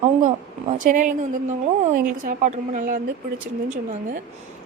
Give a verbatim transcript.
அவங்க சென்னையிலேருந்து வந்திருந்தவங்களும் எங்களுக்கு சாப்பாடு ரொம்ப நல்லா இருந்து பிடிச்சிருந்துன்னு சொன்னாங்க.